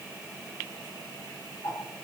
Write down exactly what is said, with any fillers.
(no speech)